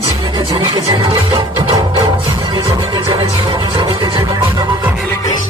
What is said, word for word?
Janaka Janaka Jan